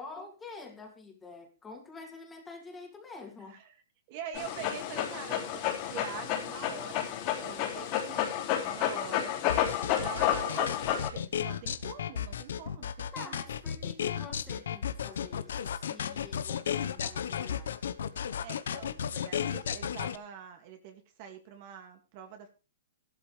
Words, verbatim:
O quê da vida? Como que vai se alimentar direito mesmo? E aí eu peguei e falei, cara, eu vou procurar de uma hora que não tem como, não tem como. Tá, mas por que que você tem que fazer isso? Ele, tava, ele teve que sair para uma prova da